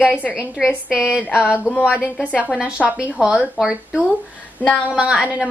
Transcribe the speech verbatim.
guys are interested, uh, gumawa din kasi ako ng Shopee haul for two ng mga ano naman